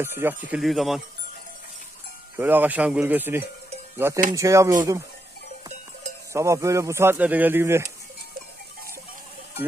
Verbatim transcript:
Sıcak çekildiği zaman şöyle ağaçların gölgesini zaten şey yapıyordum. Sabah böyle bu saatlerde geldiğimde